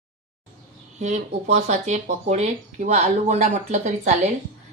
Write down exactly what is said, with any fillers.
हे उपवासाचे पकोडे किंवा आलू बोंडा म्हटलं तरी चालेल.